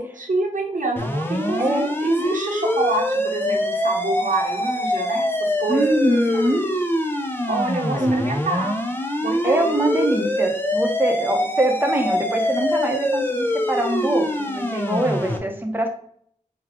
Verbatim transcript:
E bem piano. Inclusive, existe chocolate, por exemplo, sabor laranja, né? Essas coisas. Uhum. Olha, eu vou experimentar. Muito é bem. Uma delícia. Você, ó, você também, ó, depois você nunca mais vai conseguir separar um do outro. Vai ser igual eu, vai ser assim pra